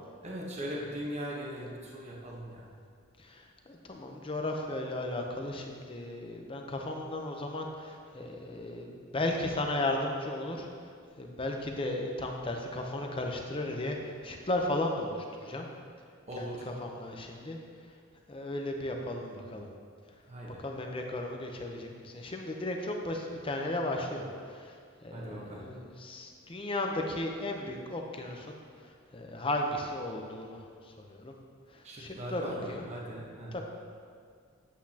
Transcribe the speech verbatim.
Evet, şöyle bir dünya geneli bir tur yapalım ya. E, tamam, coğrafya ile alakalı şimdi ben kafamdan o zaman e, belki sana yardımcı olur, e, belki de tam tersi kafanı karıştırır diye şıklar falan da oluşturacağım. Kendi Olur. kafamdan şimdi. E, öyle bir yapalım bakalım. Haydi. Bakalım Emre Karar'ı geçebilecek misin? Şimdi direkt çok basit bir taneyle başlıyorum. E, Hadi bakalım. Dünyadaki en büyük okyanusun e, hangisi olduğunu soruyorum. Şıklar Şıklar var. okuyayım. Hadi. Tabii. Hadi.